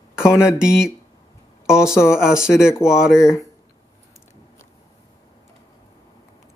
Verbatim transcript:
Kona Deep, also acidic water.